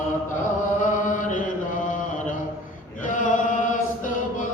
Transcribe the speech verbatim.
तारे